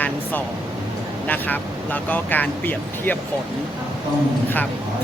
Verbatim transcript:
การสอบนะครับแล้วก็การเปรียบเทียบผลครับ